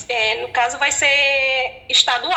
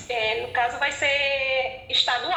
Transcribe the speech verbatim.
É, no caso, vai ser estadual.